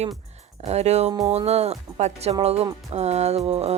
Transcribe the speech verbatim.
ഒരു മൂന്ന് പച്ചമുളകും അതുപോലെ